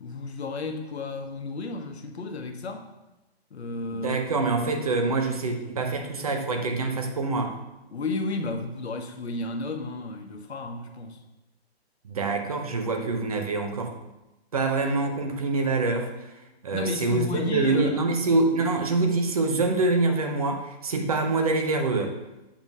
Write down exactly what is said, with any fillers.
vous aurez de quoi vous nourrir, je suppose, avec ça. Euh, D'accord, mais en fait, euh, moi, je sais pas faire tout ça. Il faudrait que quelqu'un le fasse pour moi. oui, oui, bah vous voudrez soudoyer un homme, hein, il le fera, hein, je pense. D'accord, je vois que vous n'avez encore pas vraiment compris mes valeurs. Non, Euh, mais c'est si aux vous hommes de voyez venir. Non, le... mais c'est aux... non, non, je vous dis, c'est aux hommes de venir vers moi. C'est pas à moi d'aller vers eux.